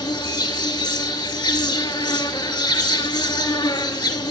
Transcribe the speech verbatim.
(no speech)